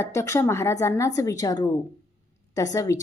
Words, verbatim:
प्रत्यक्ष महाराजांनाच विचारू. तसं विचार